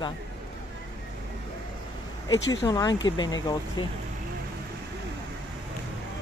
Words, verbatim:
E ci sono anche bei negozi.